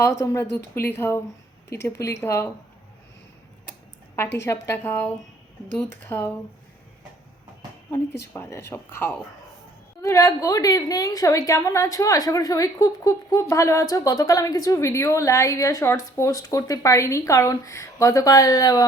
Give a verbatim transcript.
খাও তোমরা, দুধ পুলি খাও, পিঠে পুলি খাও, পাটিসাপটা খাও, দুধ খাও, অনেক কিছু পাওয়া যায়, সব খাও। বন্ধুরা গুড ইভিনিং, সবাই কেমন আছো? আশা করি সবাই খুব খুব খুব ভালো আছো। গতকাল আমি কিছু ভিডিও লাইভ বা শর্টস পোস্ট করতে পারিনি, কারণ গতকাল